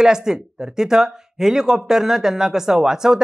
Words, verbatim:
असतील तर तिथं हेलिकॉप्टरनं त्यांना कसं वाचवता